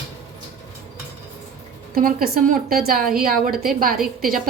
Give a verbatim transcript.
तुम्हाला कसं मोठं जा ही आवडते बारीक त्याच्या